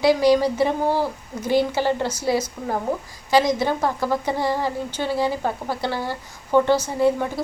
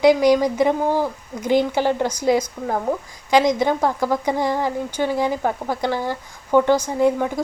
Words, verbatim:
అంటే మేమిద్దరము green colour డ్రెస్సులు వేసుకున్నాము, కానీ ఇద్దరం పక్క పక్కన నించొని కానీ పక్క పక్కన ఫొటోస్ అనేది మటుకు